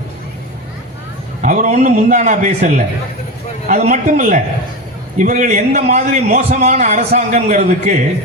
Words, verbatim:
அவர் ஒன்றும் முந்தானா பேசல. அது மட்டும் இல்லை, இவர்கள் எந்த மாதிரி மோசமான அரசாங்கம்ங்கிறதுக்கு